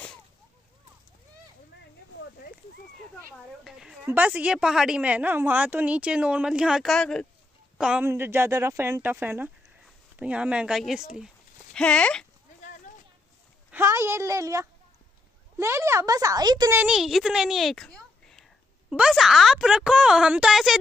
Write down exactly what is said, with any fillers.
बस ये पहाड़ी में है ना, वहाँ तो नीचे नॉर्मल, यहाँ का काम ज़्यादा रफ एंड टफ है ना, तो यहाँ महंगाई है इसलिए है। हाँ ये ले लिया ले लिया बस, इतने नहीं इतने नहीं एक बस आप रखो, हम तो ऐसे